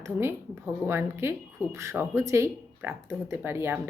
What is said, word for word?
মাধ্যমে ভগবানকে খুব সহজেই প্রাপ্ত হতে পারি আমরা।